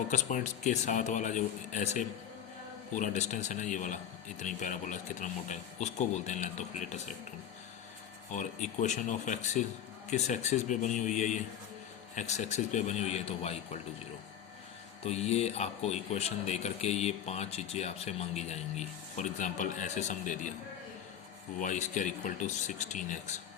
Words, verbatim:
Focus points के साथ वाला जो ऐसे पूरा डिस्टेंस है ना, ये वाला इतनी पैराबोला कितना मोटा है, उसको बोलते हैं लेंथ ऑफ लेटेस्ट इलेक्ट्रॉन। और इक्वेशन ऑफ एक्सिस किस एक्सिस पे बनी हुई है, ये एक्स एक्सिस पे बनी हुई है, तो वाई इक्वल टू ज़ीरो। तो ये आपको इक्वेशन दे करके ये पांच चीज़ें आपसे मांगी जाएंगी। फॉर एग्जांपल ऐसे सम दे दिया Y square equal to sixteen x,